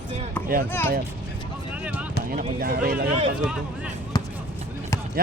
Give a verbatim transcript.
Ayan, ayan. Tangina, kunyari lang yung pagod.